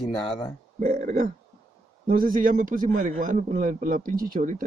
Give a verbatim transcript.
Y nada. Verga. No sé si ya me puse marihuana con la, la pinche chorita.